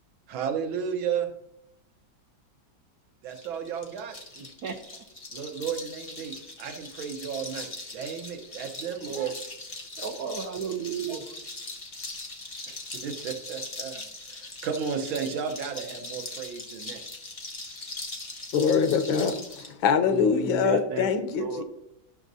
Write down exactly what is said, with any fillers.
Hallelujah. That's all y'all got? Lord, Lord, it ain't me. I can praise you all night. That ain't me. That's them, Lord. Oh, hallelujah. Come on, saints. Y'all got to have more praise than that. Glory to God. Hallelujah. Thank you, Jesus.